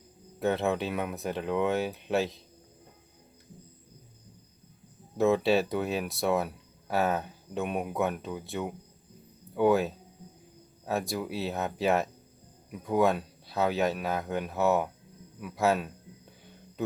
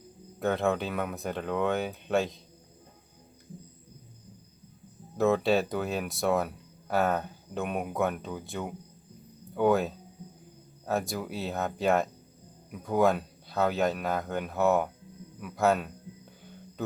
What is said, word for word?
Cờ thao đi mang mà sẽ được lối lấy đồ tệ tu hiền son à đồ mùng gòn tu ju ôi a ju y hạp dạyพวน hào dạy na hờn hòพัน